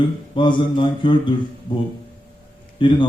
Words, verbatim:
Bazen nankördür bu yerin